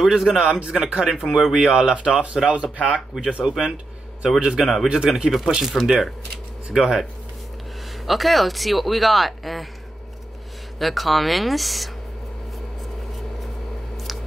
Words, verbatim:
We're just gonna, I'm just gonna cut in from where we uh, left off. So that was the pack we just opened. So we're just gonna, we're just gonna keep it pushing from there. So go ahead. Okay, let's see what we got. Uh, the commons.